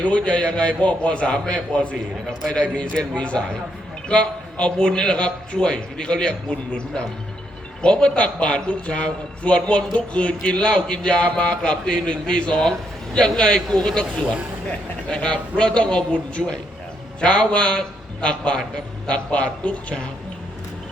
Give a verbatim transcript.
รู้จะยังไงพ่อป.สามแม่ป.สี่นะครับไม่ได้มีเส้นมีสายก็เอาบุญนี่แหละครับช่วยที่เขาเรียกบุญหนุนนำผมก็ตักบาตรทุกเช้าครับสวดมนต์ทุกคืนกินเหล้ากินยามากลับตีหนึ่งตีสองยังไงกูก็ต้องสวดนะครับเพราะต้องเอาบุญช่วยเช้ามาตักบาตรครับตักบาตรทุกเช้า